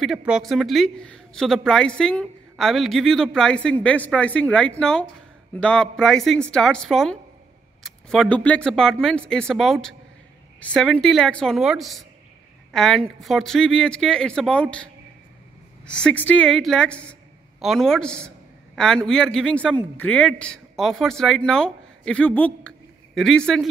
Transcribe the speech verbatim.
it approximately. So the pricing, I will give you the pricing, best pricing right now. The pricing starts from, for duplex apartments, it's about seventy lakhs onwards, and for three B H K it's about sixty-eight lakhs onwards. And we are giving some great offers right now. If you book recently